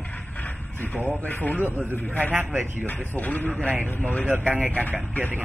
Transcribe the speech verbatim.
Chỉ có cái số lượng ở rừng khai thác về chỉ được cái số như thế này thôi, mà bây giờ càng ngày càng cạn kiệt.